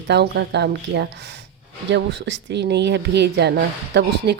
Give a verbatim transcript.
देवताओं का काम किया। जब उस स्त्री ने यह भेद जाना तब उसने